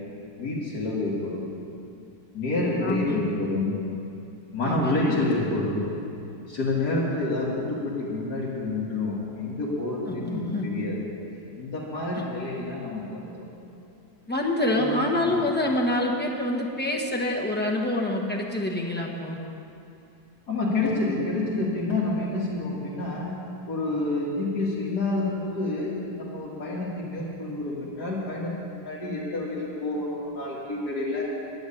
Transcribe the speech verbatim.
வீண் செலவு ஏற்படும், நேர விரயம் ஏற்படும், மன உளைச்சல் ஏற்படும். சில நேரத்தில் ஏதாவது குண்டுப்பட்டிக்கு முன்னாடி போய் நின்றுடும், எங்கே போகிறதுன்னு நமக்கு தெரியாது. இந்த மாதிரி நிலையெல்லாம் நமக்கு வந்துடும். ஆனாலும் வந்து நம்ம நாலு பேர்கிட்ட வந்து பேசுகிற ஒரு அனுபவம் நமக்கு கிடைச்சது இல்லைங்களா? அப்போ ஆமாம், கிடைச்சது கிடைச்சது அப்படின்னா நம்ம என்ன செய்வோம் அப்படின்னா, ஒரு ஜிபிஎஸ் இல்லாத போது நம்ம ஒரு பயணத்தை மேற்கொள்கிறோம் என்றால் பயணத்துக்கு முன்னாடி எந்த வழியில் போகணும், நாலு டீ கடையில்